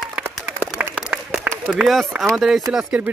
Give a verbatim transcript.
তো ভিউয়ার্স আমাদের এই ছিল আজকের